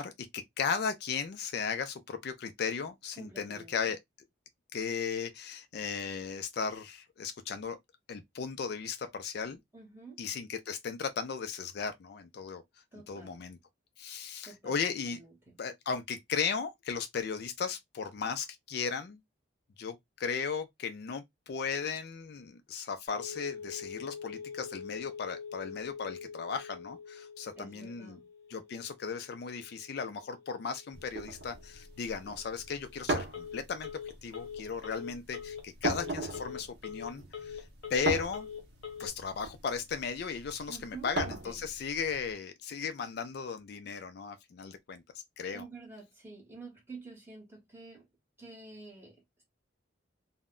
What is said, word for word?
y que cada quien se haga su propio criterio sin tener que, Completamente. eh, que, eh, estar escuchando el punto de vista parcial Ujú. y sin que te estén tratando de sesgar, ¿no? En todo en todo Total, momento. total, Oye, y, totalmente. eh, aunque creo que los periodistas, por más que quieran, yo creo que no pueden zafarse de seguir las políticas del medio para para el medio para el que trabajan, ¿no? O sea, Es verdad. también yo pienso que debe ser muy difícil, a lo mejor, por más que un periodista diga: "No, ¿sabes qué? Yo quiero ser completamente objetivo, quiero realmente que cada quien se forme su opinión, pero, pues, trabajo para este medio y ellos son los que me Ujú. pagan". Entonces sigue sigue mandando don dinero, ¿no? A final de cuentas, Es creo. verdad, sí. Y más porque yo siento que que